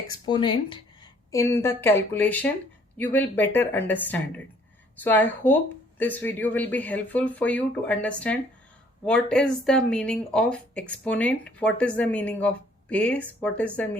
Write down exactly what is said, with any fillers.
exponent in the calculation, you will better understand it. So I hope this video will be helpful for you to understand what is the meaning of exponent, what is the meaning of base, what is the meaning